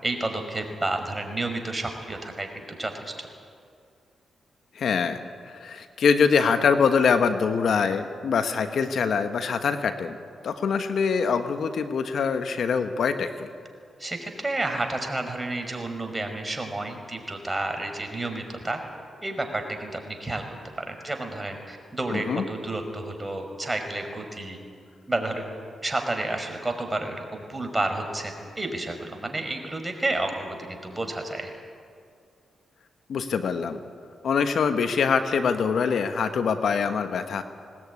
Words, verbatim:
এই পদক্ষেপ বা ধরেন নিয়মিত সক্রিয় থাকাই কিন্তু যথেষ্ট। হ্যাঁ, কেউ যদি হাঁটার বদলে আবার দৌড়ায় বা সাইকেল চালায় বা সাঁতার কাটেন, তখন আসলে অগ্রগতি বোঝার সেরা উপায়টা কি? সেক্ষেত্রে হাঁটা ছাড়া ধরেন এই যে অন্য ব্যায়ামের সময়, তীব্রতা আর এই যে নিয়মিততা, এই ব্যাপারটা কিন্তু আপনি খেয়াল করতে পারেন। যেমন ধরেন হুম, দৌড়ে হুম। কত দূরত্ব হলো, সাইকেলের গতি বা ধরেন সাঁতারে আসলে কতবার এরকম পুল পার হচ্ছেন, এই বিষয়গুলো। মানে এইগুলো দেখে অগ্রগতি কিন্তু বোঝা যায়। বুঝতে পারলাম। অনেক সময় বেশি হাঁটলে বা দৌড়ালে হাঁটু বা পায়ে আমার ব্যথা